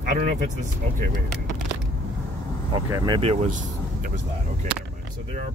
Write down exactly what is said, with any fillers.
I don't know if it's this. Okay, wait. Okay, maybe it was it was that. Okay, never mind. So there are